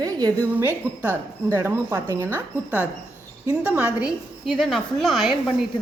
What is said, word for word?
எதுவுமே குத்தாது. இந்த இடமும் பார்த்தீங்கன்னா குத்தாது. இந்த மாதிரி இதை நான் ஃபுல்லாக அயர்ன் பண்ணிட்டு